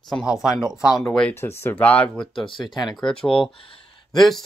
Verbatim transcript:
somehow find found a way to survive with the satanic ritual. This